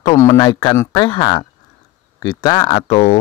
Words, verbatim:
atau menaikkan pH kita atau